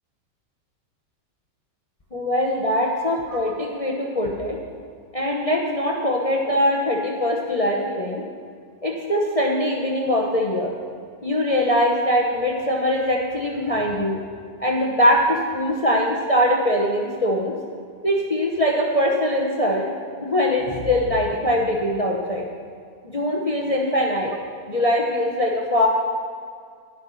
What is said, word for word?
Well, that's a poetic way to put it. And let's not forget the thirty-first July feeling. It's the Sunday evening of the year. You realize that midsummer is actually behind you, and the back to school signs start appearing in stones, which feels like a personal insult when it's still ninety-five degrees outside. June feels infinite, July feels like a far.